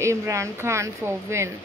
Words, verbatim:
Imran Khan for win.